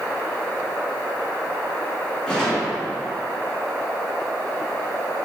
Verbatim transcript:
(no speech)